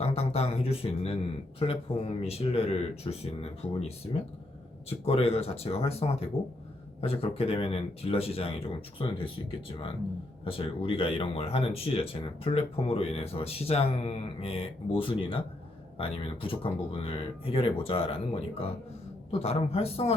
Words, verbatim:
땅땅땅 해줄 수 있는 플랫폼이 신뢰를 줄 수 있는 부분이 있으면 직거래가 자체가 활성화되고, 사실 그렇게 되면은 딜러 시장이 조금 축소는 될 수 있겠지만 음. 사실 우리가 이런 걸 하는 취지 자체는 플랫폼으로 인해서 시장의 모순이나 아니면 부족한 부분을 해결해 보자 라는 거니까 또 다른 활성화